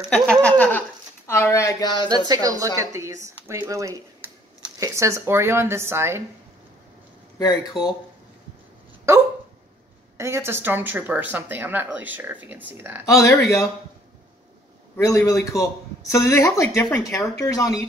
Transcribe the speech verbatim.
All right, guys. Let's, let's take a look at these. Wait, wait, wait. Okay, it says Oreo on this side. Very cool. Oh, I think it's a Stormtrooper or something. I'm not really sure if you can see that. Oh, there we go. Really, really cool. So do they have like different characters on each